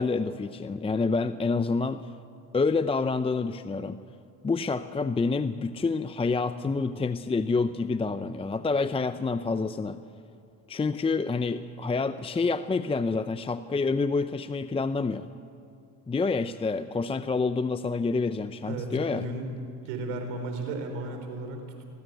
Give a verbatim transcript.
Elif için. Yani ben en azından öyle davrandığını düşünüyorum. Bu şapka benim bütün hayatımı temsil ediyor gibi davranıyor. Hatta belki hayatından fazlasını. Çünkü hani hayat şey yapmayı planlıyor zaten. Şapkayı ömür boyu taşımayı planlamıyor. Diyor ya işte korsan kral olduğumda sana geri vereceğim şans Evet, diyor ya. bir gün geri verme amacıyla emanet olarak tutup